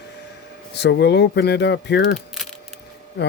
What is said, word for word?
So we'll open it up here.